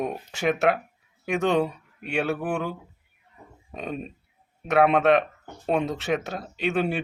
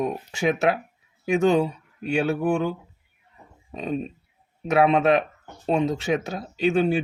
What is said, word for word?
ಕ್ಷೇತ್ರ. ಇದು ಯಲಗೂರು ಗ್ರಾಮದ ಒಂದು ಕ್ಷೇತ್ರ. ಇದು